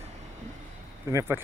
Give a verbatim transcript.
Me